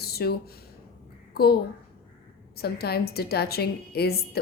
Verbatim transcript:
to go. Sometimes detaching is the